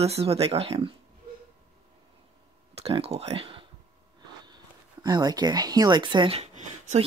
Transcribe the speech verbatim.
This is what they got him. It's kind of cool, hey? I like it. He likes it. So